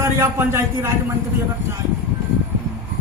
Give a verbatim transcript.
या पंचायती राज मंत्री अगर चाहे